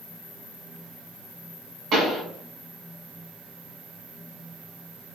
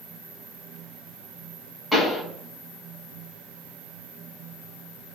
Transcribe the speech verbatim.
(no speech)